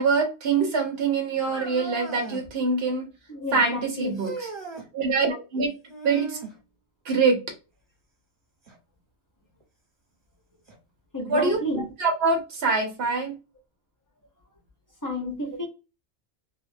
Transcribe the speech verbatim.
ever think something in your real life that you think in fantasy books. Right? It builds grit. What do you Exactly. think about sci-fi? Scientific